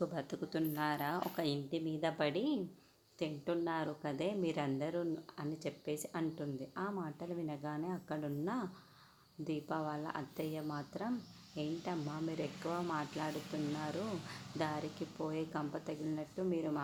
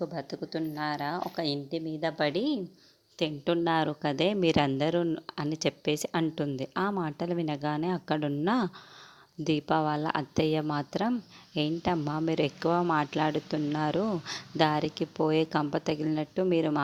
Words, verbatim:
బతుకుతున్నారా, ఒక ఇంటి మీద పడి తింటున్నారు కదే మీరందరూ అని చెప్పేసి అంటుంది. ఆ మాటలు వినగానే అక్కడున్న దీప వాళ్ళ అత్తయ్య మాత్రం, ఏంటమ్మా మీరు ఎక్కువ మాట్లాడుతున్నారు, దారికి పోయే కంప తగిలినట్టు మీరు